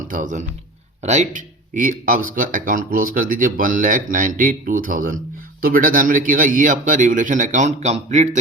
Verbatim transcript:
Thousand, right. ये आप इसका अकाउंट क्लोज कर दीजिए one lakh ninety two thousand. तो बेटा ध्यान में रखिएगा, ये आपका रिवोल्यूशन अकाउंट कंप्लीट